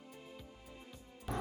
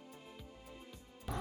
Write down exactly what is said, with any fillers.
(no speech)